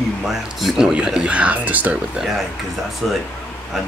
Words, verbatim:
You might have to start no, you, ha you have to start with that. Yeah, because that's like, I'm